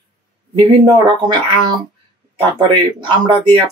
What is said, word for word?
বিভিন্ন রকমের আম, তারপরে আমরা দিয়ে